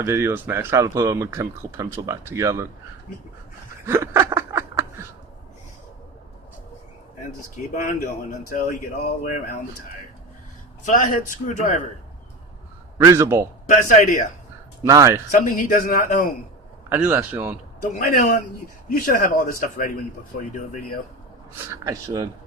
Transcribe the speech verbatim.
videos next. I'll put a mechanical pencil back together. And just keep on going until you get all the way around the tire. Flathead screwdriver. Reasonable. Best idea. Knife. Something he does not own. I do actually own. Don't why don't you, you should have all this stuff ready when you before you do a video. I should.